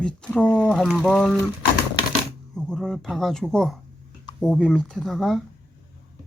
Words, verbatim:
밑으로 한번 요거를 박아주고 오비 밑에다가